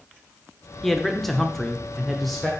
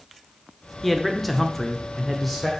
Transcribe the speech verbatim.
He had written to Humphrey, and had despatched